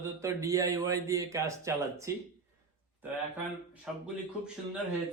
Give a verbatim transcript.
তো ডিআইওয়াই দিয়ে কাজ চালাচ্ছি। তো এখন সবগুলি খুব সুন্দর হয়েছে।